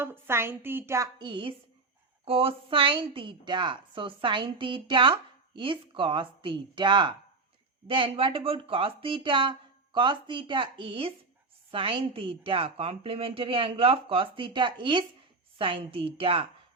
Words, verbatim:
of sin theta is cosine theta. So sin theta is cos theta. Then what about cos theta? Cos theta is sin theta. Complementary angle of cos theta is sin theta.